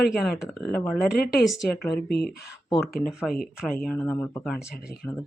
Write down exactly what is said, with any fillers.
കഴിക്കാനായിട്ട് നല്ല വളരെ ടേസ്റ്റി ആയിട്ടുള്ളൊരു ബീ പോർക്കിൻ്റെ ഫ്രൈ ഫ്രൈ ആണ് നമ്മളിപ്പോൾ കാണിച്ചുകൊണ്ടിരിക്കുന്നത്.